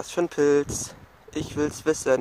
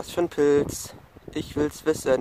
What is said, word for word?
Was für ein Pilz? Ich will's wissen.